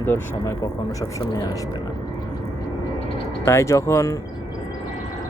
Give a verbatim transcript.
সুন্দর সময় কখনো সবসময় আসবে না। তাই যখন